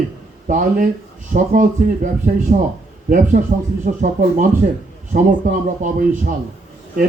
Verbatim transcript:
তাহলে সকল শ্রেণী ব্যবসায়ী সহ ব্যবসা সংশ্লিষ্ট সকল মানুষের সমর্থন আমরা পাবো ইনশাআল্লাহ।